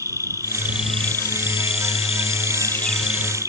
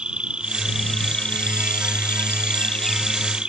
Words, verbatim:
(no speech)